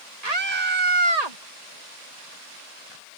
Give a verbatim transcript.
(no speech)